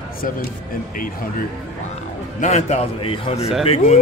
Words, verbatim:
Seven and eight hundred. Wow. Nine thousand eight hundred. Big one.